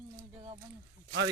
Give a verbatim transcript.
जगह